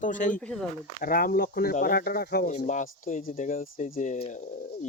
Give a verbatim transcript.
তো সেই রাম লক্ষণের পাড়াটা সব মাছ তো এই যে দেখা যাচ্ছে যে